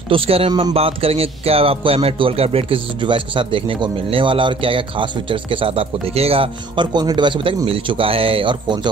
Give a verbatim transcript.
तो उसके बारे में हम बात करेंगे, क्या आपको एम आई ट्वेल्व का अपडेट किस डिवाइस के साथ देखने को मिलने वाला और क्या क्या खास फीचर्स के साथ आपको दिखेगा और कौन से डिवाइस अभी तक मिल चुका है और कौन से